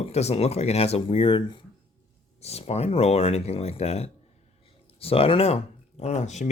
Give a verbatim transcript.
It doesn't look like it has a weird spine roll or anything like that. So I don't know. I don't know. It should be